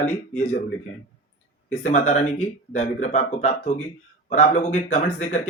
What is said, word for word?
ये जरूर लिखें। इससे माता रानी की दैविक कृपा आपको प्राप्त होगी और आप लोगों के कमेंट्स देख करके